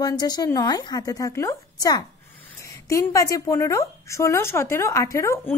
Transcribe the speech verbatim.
পঞ্চাশে নয়, হাতে থাকলো চার। তিন পাঁচে পনেরো, ষোলো, সতেরো, আঠেরো,